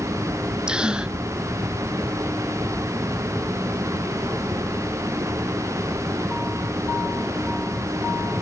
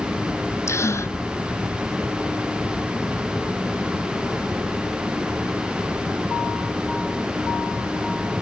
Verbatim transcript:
(no speech)